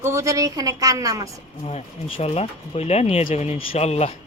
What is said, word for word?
কবুতরের এখানে কার নাম আছে? হ্যাঁ ইনশাআল্লাহ বইলা নিয়ে যাবেন ইনশাআল্লাহ।